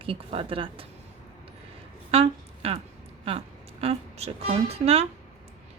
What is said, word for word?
i kwadrat. A, A, A, A, przekątna.